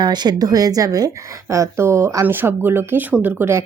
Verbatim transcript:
সেদ্ধ হয়ে যাবে। তো আমি সবগুলোকে সুন্দর করে